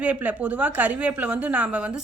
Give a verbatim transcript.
கறிவேப்பிலை பொதுவாக கறிவேப்பிலை வந்து நாம் வந்து